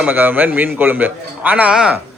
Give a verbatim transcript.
மீன் குழம்பு. ஆனா